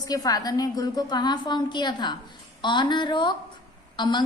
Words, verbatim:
उसके फादर ने गुल को कहाँ फाउंड किया था? On a rock among